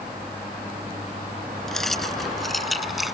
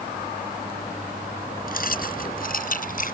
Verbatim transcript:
(no speech)